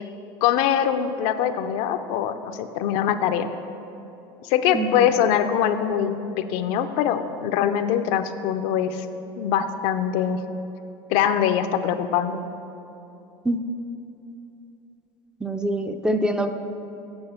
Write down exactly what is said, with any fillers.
Comer un plato de comida por, no sé, terminar una tarea. Sé que puede sonar como algo muy pequeño, pero realmente el trasfondo es bastante grande y hasta preocupante. No, sí, te entiendo